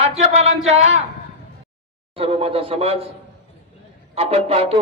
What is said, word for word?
राज्यपालांच्या सर्व माझा समाज आपण पाहतो